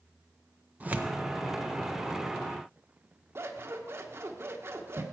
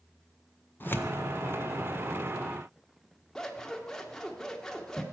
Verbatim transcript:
(no speech)